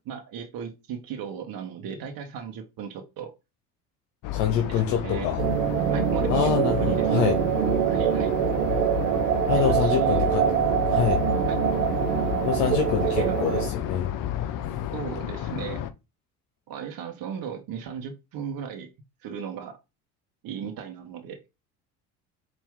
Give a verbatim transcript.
まあ、えっと、いちキロなので、だいたいさんじゅっぷんちょっと。さんじゅっぷんちょっとか。はい、まあでもああ、なるほど。はい。はいはい。あ、でもさんじゅっぷんってか、はい。でもさんじゅっぷんって結構ですよね。そうですね。有酸素運動に、さんじゅっぷんぐらいするのがいいみたいなので、